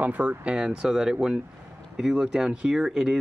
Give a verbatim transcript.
comfort, and so that it wouldn't, if you look down here, it is